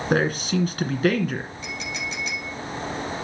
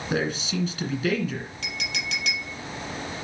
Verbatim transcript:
There seems to be danger.